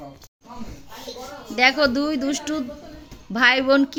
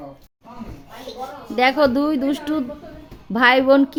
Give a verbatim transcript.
দেখো দুই দুষ্টু ভাই বোন